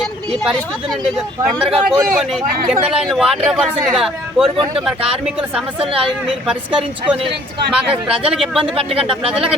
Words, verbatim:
ఈ పరిస్థితి నుండి తొందరగా కోరుకొని కింద లైన్ వాటర్ ఇవ్వాల్సిందిగా కోరుకుంటూ మరి కార్మికుల సమస్యలను మీరు పరిష్కరించుకొని మాకు ప్రజలకు ఇబ్బంది పెట్టకుండా ప్రజలకు